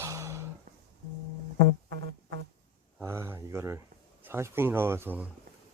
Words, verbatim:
아, 이거를 사십 분이 나와서